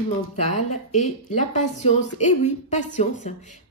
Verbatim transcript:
mentale et la patience. Et oui, patience.